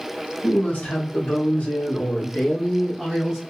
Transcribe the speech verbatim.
You must have the bones in or daily aisles.